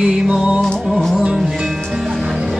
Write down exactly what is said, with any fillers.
morning